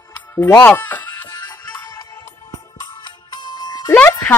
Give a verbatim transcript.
walk. Let's have